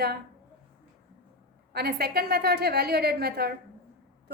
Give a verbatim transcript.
અને second method છે value added method.